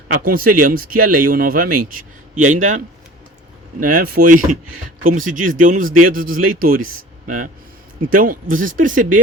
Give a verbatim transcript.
aconselhamos que a leiam novamente. E ainda, né, foi, como se diz, deu nos dedos dos leitores, né? Então, vocês perceberam